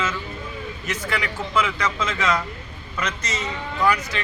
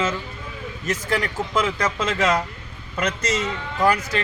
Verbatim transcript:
ఇసుకని కుప్పలు తెప్పలుగా ప్రతి కాన్స్టిట్యూయెంట్